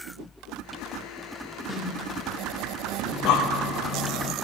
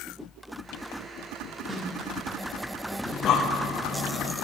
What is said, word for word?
(no speech)